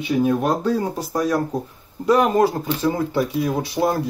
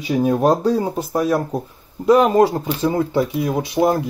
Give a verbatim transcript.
Воды на постоянку. Да, можно протянуть такие вот шланги.